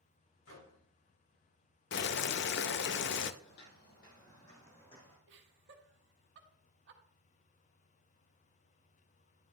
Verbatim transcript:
(no speech)